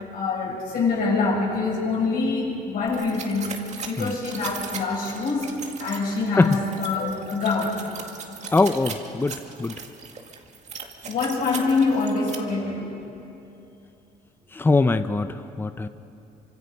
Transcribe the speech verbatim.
uh, Cinderella because only one reason, because she has glass shoes and she has uh, a gown. Oh, oh, good, good. What's one thing you always forget to do? Oh my God, what a